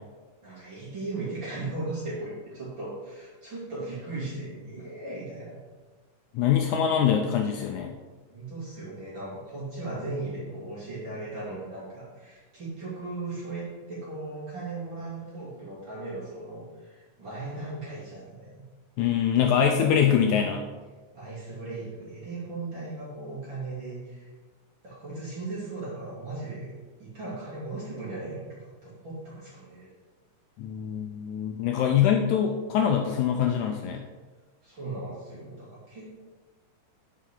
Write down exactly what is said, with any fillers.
なんか エーティーエム にて金下ろしてこいってちょっと、ちょっとびっくりして、ええー、みたいな。何様なんだよって感じですよね。本当っすよね。なんかこっちは善意でこう教えてあげたのになんか、結局それってこう、お金もらうトークのためのその、前段階じゃんみたいな。うん、なんかアイスブレイクみたいな。アイスブレイクで、で、本体はこう、お金で、あこいつ親切そうだからマジで行ったら金下ろしてくんじゃねえのとかって思ったんですかね。うん、なんか意外とカナダってそんな感じなんですね。そうなんですよ。だから結